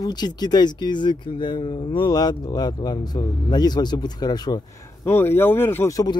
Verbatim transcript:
Учить китайский язык, ну ладно, ладно, ладно, все. Надеюсь, что все будет хорошо. Ну, я уверен, что все будет